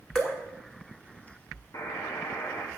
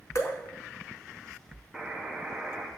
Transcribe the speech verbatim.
(no speech)